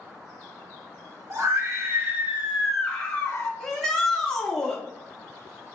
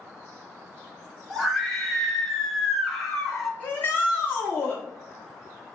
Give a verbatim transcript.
No!